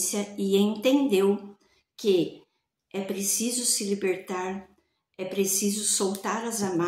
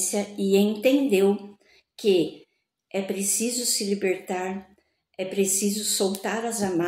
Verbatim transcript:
e entendeu que é preciso se libertar, é preciso soltar as amarras.